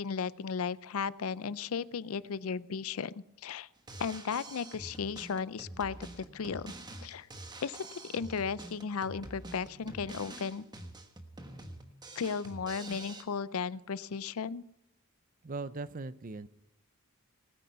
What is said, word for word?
in letting life happen and shaping it with your vision. And that negotiation is part of the thrill. Isn't it interesting how imperfection can often feel more meaningful than precision? Well, definitely. And